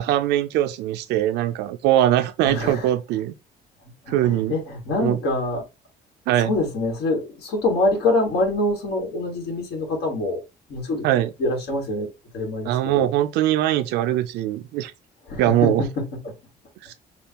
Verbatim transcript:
反面教師にして、なんか、こうはならないとこうっていう風に。え、なんか、はい、そうですね。それ、外周りから、周りのその同じゼミ生の方も、もちろんやらっしゃいますよね。はい、当たり前ですけど。あ、もう本当に毎日悪口がもう